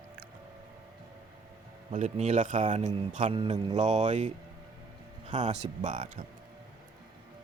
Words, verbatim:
เมล็ดนี้ราคา หนึ่งพันหนึ่งร้อยห้าสิบบาทครับ